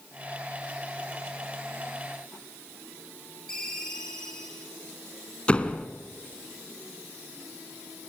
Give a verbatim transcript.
(no speech)